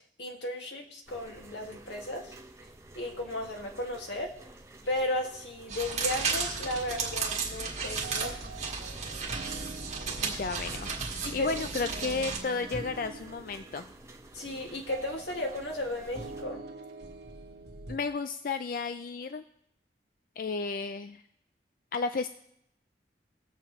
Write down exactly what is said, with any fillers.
internships con las empresas y como hacerme conocer, pero así de viajes, la verdad, no tengo. Ya veo. Y bueno, creo que todo llegará a su momento. Sí, ¿y qué te gustaría conocer de México? Me gustaría ir eh, a la festividad